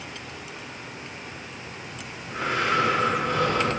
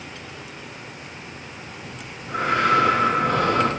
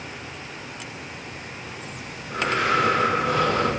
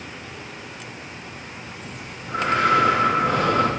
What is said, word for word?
(no speech)